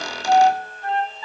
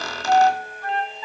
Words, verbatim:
(no speech)